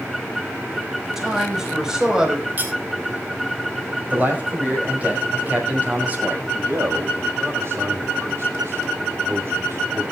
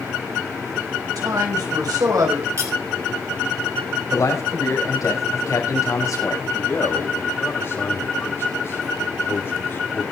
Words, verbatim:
times for somebody. The life, career, and death of Captain Thomas White. Yeah, well,